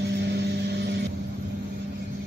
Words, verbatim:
(no speech)